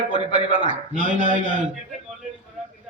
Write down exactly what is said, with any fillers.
କରିପାରିବା ନାହିଁ।